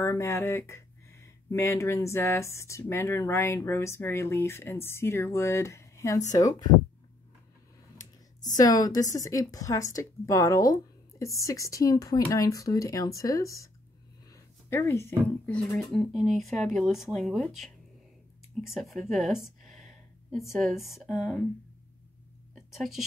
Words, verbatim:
aromatic, mandarin zest, mandarin rind, rosemary leaf, and cedarwood hand soap. So this is a plastic bottle. It's sixteen point nine fluid ounces. Everything is written in a fabulous language, except for this. It says, um,